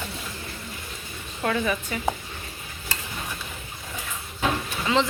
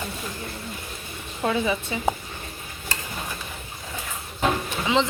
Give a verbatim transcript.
পড়ে যাচ্ছে।